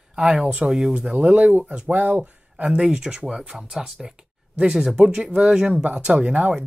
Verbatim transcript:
I also use the Lulu as well, and these just work fantastic. This is a budget version, but I'll tell you now, it